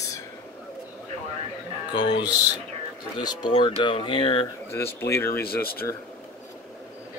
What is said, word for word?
goes to this board down here, to this bleeder resistor.